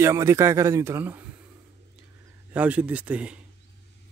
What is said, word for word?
यामध्ये काय करायचं मित्रांनो, हे औषध दिसतं हे